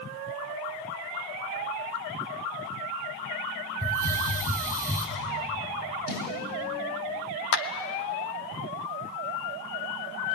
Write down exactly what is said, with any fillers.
(no speech)